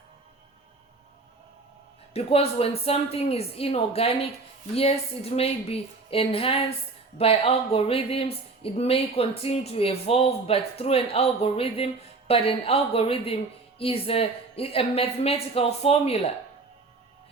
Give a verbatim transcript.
Because when something is inorganic, yes, it may be enhanced by algorithms, it may continue to evolve, but through an algorithm, but an algorithm is a, a mathematical formula.